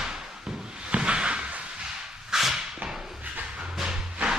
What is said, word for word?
(no speech)